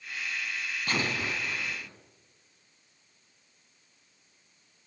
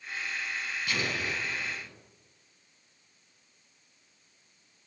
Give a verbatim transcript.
(no speech)